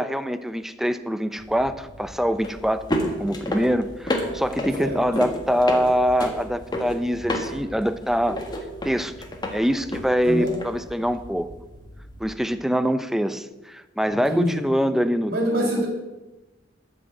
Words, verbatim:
realmente o vinte e três por vinte e quatro, passar o vinte e quatro como primeiro, só que tem que adaptar, adaptar ali exercício, adaptar texto. É isso que vai talvez pegar um pouco. Por isso que a gente ainda não fez. Mas vai continuando ali no... Mas, mas...